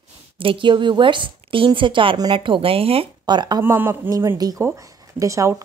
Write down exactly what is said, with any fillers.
देखिए व्यूवर्स, तीन से चार मिनट हो गए हैं और अब हम अपनी भिंडी को डिश आउट